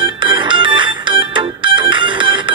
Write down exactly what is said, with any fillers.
(no speech)